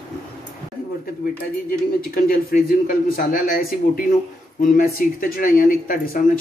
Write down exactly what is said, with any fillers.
बरकत बेटा जी जी मैं चिकन जल फ्रेजी कल मसाला लाया सी बोटी नूं हुण मैं सीख ते चढ़ाइयां ने तुहाडे सामने